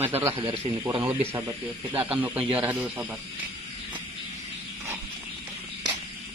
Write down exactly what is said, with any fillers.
meter lah dari sini kurang lebih sahabat ya. Kita akan melakukan jarah dulu sahabat.